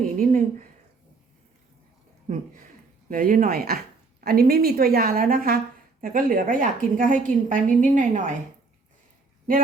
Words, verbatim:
อีกนิดนึงเหลืออยู่หน่อยอ่ะอันนี้ไม่มีตัวยาแล้วนะคะแต่ก็เหลือก็อยากกินก็ให้กินไปนิดๆหน่อยๆ